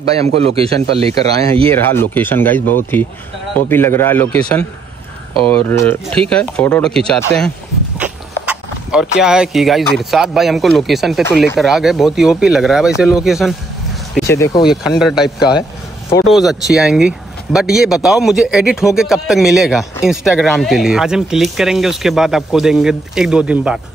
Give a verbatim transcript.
भाई हमको लोकेशन पर लेकर आए हैं, ये रहा लोकेशन गाइस, बहुत ही ओपी लग रहा है लोकेशन। और ठीक है, फ़ोटो वोटो खिंचाते हैं। और क्या है कि गाइस इरशाद भाई हमको लोकेशन पे तो लेकर आ गए, बहुत ही ओपी लग रहा है भाई से लोकेशन। पीछे देखो ये खंडर टाइप का है, फ़ोटोज़ अच्छी आएंगी। बट ये बताओ मुझे एडिट होके कब तक मिलेगा इंस्टाग्राम के लिए? आज हम क्लिक करेंगे, उसके बाद आपको देंगे एक दो दिन बाद।